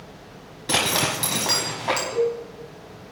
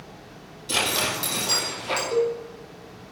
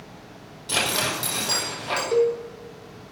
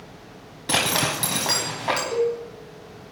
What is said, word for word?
(no speech)